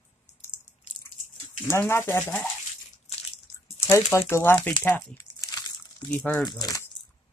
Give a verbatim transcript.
No, not that bad. Tastes like the Laffy Taffy. You heard those.